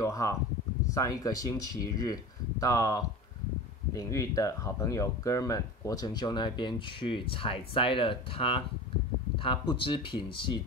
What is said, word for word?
六号，上一个星期日到领域的好朋友哥们国成兄那边去采摘了他他不知品系